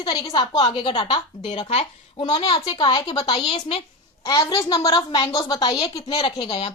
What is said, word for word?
तरीके से आपको आगे का डाटा दे रखा है। उन्होंने आपसे कहा है कि बताइए इसमें एवरेज नंबर ऑफ मैंगोज बताइए कितने रखे गए हैं।